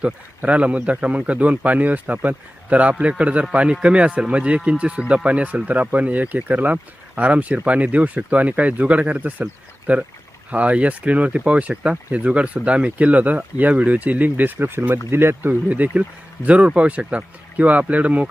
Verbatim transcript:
राहिला मुद्दा क्रमांक दोन, पाणी व्यवस्थापन. तर आपल्याकडे जर पाणी कमी असेल म्हणजे एक इंची सुद्धा पाणी असेल तर आपण एक एकरला आरामशीर पाणी देऊ शकतो. आणि काही जुगाड करायचं असेल तर हा या स्क्रीनवरती पाहू शकता, हे जुगाडसुद्धा आम्ही केलं होतं. या व्हिडिओची लिंक डिस्क्रिप्शनमध्ये दिली आहे, तो व्हिडिओ देखील जरूर पाहू शकता. किंवा आपल्याकडे